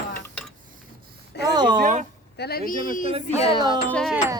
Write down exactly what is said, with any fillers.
O, telewizja. Telewizja.